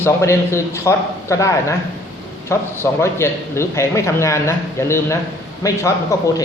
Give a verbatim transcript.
สองประเด็นคือช็อตก็ได้นะช็อตสองร้อยเจ็ดหรือแผงไม่ทำงานนะอย่าลืมนะไม่ช็อตมันก็โปรเทค